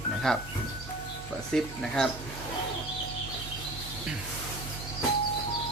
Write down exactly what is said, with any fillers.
นะครับเปิดซิปนะครับ